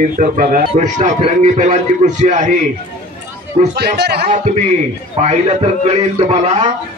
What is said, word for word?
कृष्णा फिरंगी पैलवानची कुस्ती आहे. कुस्त्या पहा तुम्ही, पाहिलं तर कळेल तुम्हाला.